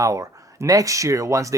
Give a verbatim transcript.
hour. Next year, once they